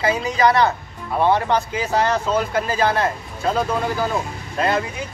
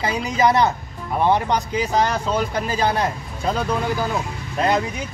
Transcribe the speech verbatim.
कहीं नहीं जाना, अब हमारे पास केस आया, सॉल्व करने जाना है। चलो दोनों के दोनों। दया अभिजीत